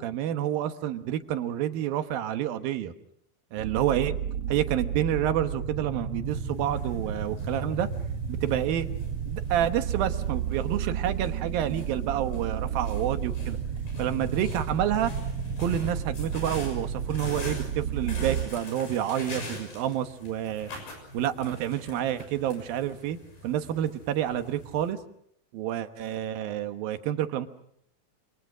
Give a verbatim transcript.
وكمان هو اصلا دريك كان اوريدي رافع عليه قضيه، اللي هو ايه، هي كانت بين الرابرز وكده لما بيدسوا بعض و- والكلام ده بتبقى ايه، د- آه، دس بس ما بياخدوش الحاجه الحاجه ليجل بقى ورفع قواضي وكده. فلما دريك عملها كل الناس هجمته بقى ووصفوه ان هو ايه، بالطفل الباكي بقى اللي هو بيعيط وبيتقمص و... ولا ما تعملش معايا كده ومش عارف ايه. فالناس فضلت تتريق على دريك خالص و... آه، وكندريك لامار